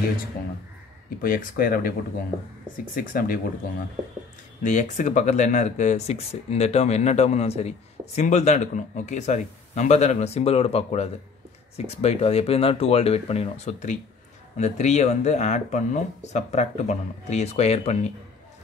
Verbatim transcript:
வச்சுக்கோங்க. இப்போ X square அப்படியே போட்டுக்கோங்க, சிக்ஸ் சிக்ஸ் அப்படியே போட்டுக்கோங்க. இந்த எக்ஸுக்கு பக்கத்தில் என்ன இருக்குது? சிக்ஸ். இந்த டேர்ம் என்ன டேர்ம் இருந்தாலும் சரி சிம்பிள் தான் எடுக்கணும். ஓகே, சாரி நம்பர் தான் எடுக்கணும், சிம்பிளோட பார்க்கக்கூடாது. சிக்ஸ் பை டூ அது எப்படி இருந்தாலும் டூ ஆல் டிவைட் பண்ணிடணும். ஸோ த்ரீ, அந்த த்ரீயை வந்து ஆட் பண்ணணும், சப்ராக்ட் பண்ணணும், த்ரீயை ஸ்கொயர் பண்ணி.